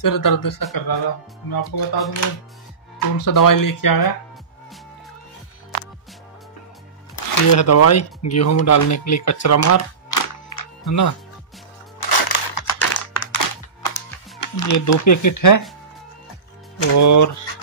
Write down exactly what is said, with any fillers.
सिर दर्द सा कर रहा था। मैं आपको बता दूं कौन सा दवाई लेके आया। ये है दवाई गेहूं में डालने के लिए, कचरा मार है ना। ये दो पैकेट है और